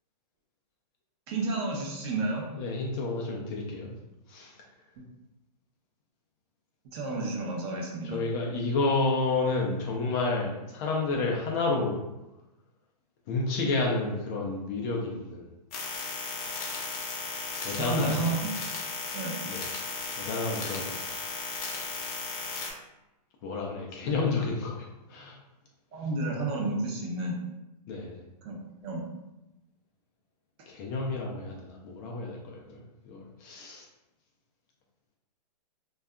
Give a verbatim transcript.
힌트 하나만 주실 수 있나요? 네, 힌트 원하시면 드릴게요. 힌트 하나만 주시면 감사하겠습니다. 저희가 이거는 정말 사람들을 하나로 뭉치게 하는 그런 위력이 있는 대단한 네. 네, 대단한 그런 뭐라 그래 개념적인 거예요. 사람들을 하나로 묶을 수 있는 네네 그런 개념. 개념이라고 해야 되나? 뭐라고 해야 될까요? 이걸 이걸